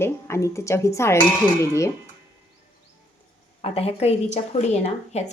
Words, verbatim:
आणि त्याच्यावर ही चाळण ठेवलेली आहे. आता ह्या कैरीच्या फोडी आहे ना ह्या